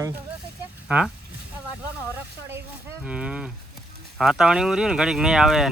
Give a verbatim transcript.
હા વાતાવરણ એવું રહ્યું ને ઘડીક નહીં આવે